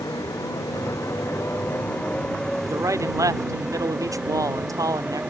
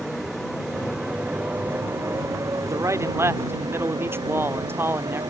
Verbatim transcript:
To the right and left, in the middle of each wall, a tall and